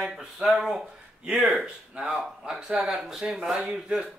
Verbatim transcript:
for several years. Now, like I said, I got the machine, but I use this